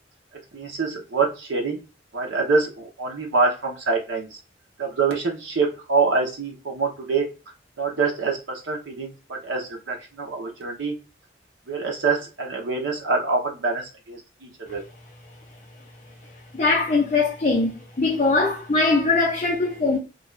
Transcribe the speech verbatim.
experiences worth sharing, while others only watch from sidelines. The observation shaped how I see FOMO today, not just as personal feelings, but as reflection of opportunity, where access and awareness are often balanced against each other. That's interesting because my introduction to FOMO